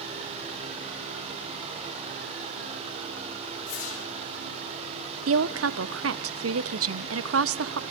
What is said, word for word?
The old couple crept through the kitchen and across the hall